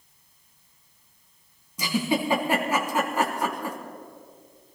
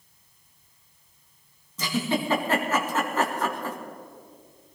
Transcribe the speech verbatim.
(no speech)